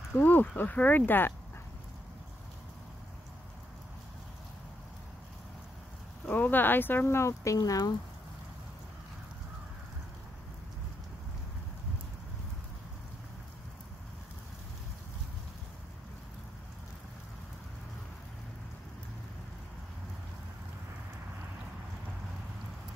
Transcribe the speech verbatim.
Ooh, I heard that. All the ice are melting now.